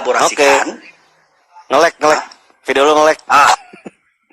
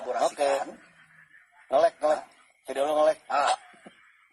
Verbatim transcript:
Oke. Okay. Ngelek, ngelek. Video lu ngelek. Ah.